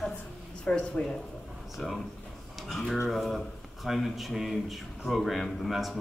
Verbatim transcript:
That's it's very sweet. So, your uh, climate change program, the Mass